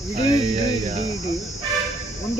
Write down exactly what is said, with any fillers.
ಇಡೀ ಇಡೀ ಇಡೀ ಒಂದು